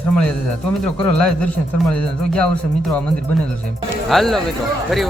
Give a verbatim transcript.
સરમાળિયા દાદા. તો મિત્રો કરો લાઈવ દર્શન સરમાળિયા દાદા. તો ગયા વર્ષે મિત્રો આ મંદિર બનેલું છે. હાલો મિત્રો ફરી